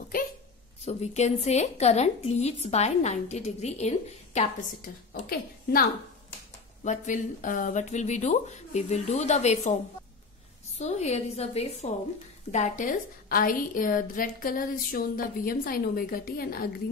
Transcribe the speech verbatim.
Okay. So we can say current leads by ninety degree in capacitor. Okay. Now what will uh, what will we do? We will do the waveform. So here is a waveform, that is I uh, red color is shown the Vm sin omega t and a green